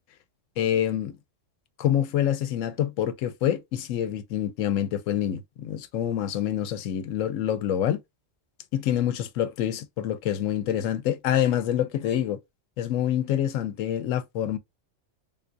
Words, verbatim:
Em, ¿Cómo fue el asesinato? ¿Por qué fue? Y si definitivamente fue el niño. Es como más o menos así lo, lo global. Y tiene muchos plot twists, por lo que es muy interesante. Además de lo que te digo, es muy interesante la forma.